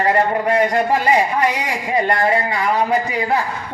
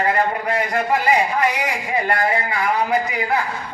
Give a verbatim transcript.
നഗരപ്രദേശത്തല്ലേ ആ എല്ലാവരും കാണാൻ പറ്റിയതാ.